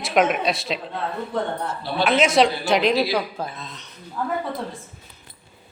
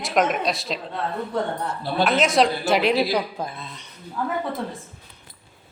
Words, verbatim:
ಹಚ್ಕೊಳ್ರಿ ಅಷ್ಟೇ. ಹಂಗೆ ಸ್ವಲ್ಪ ತಡೀರಿ ಪಪ್ಪ.